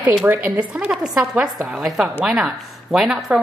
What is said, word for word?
favorite, and this time I got the Southwest style. I thought, why not? Why not throw